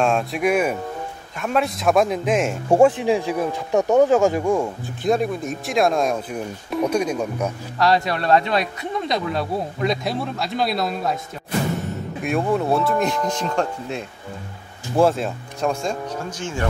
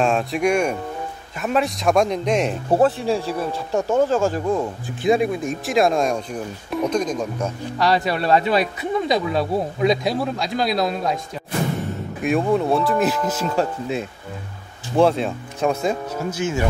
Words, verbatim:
아, 지금 한 마리씩 잡았는데 보거씨는 지금 잡다가 떨어져가지고 지금 기다리고 있는데 입질이 안 와요. 지금 어떻게 된 겁니까? 아, 제가 원래 마지막에 큰 놈 잡으려고 원래 대물은 마지막에 나오는 거 아시죠? 요분은 원주민이신 것 같은데 뭐 하세요? 잡았어요? 현지인이라고